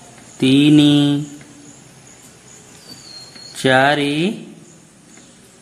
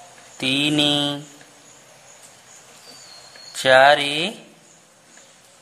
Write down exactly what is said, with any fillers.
तीन चारि